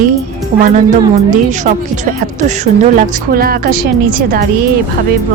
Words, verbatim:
উমানন্দ মন্দির সবকিছু এত সুন্দর লাগছে। খোলা আকাশের নিচে দাঁড়িয়ে এভাবে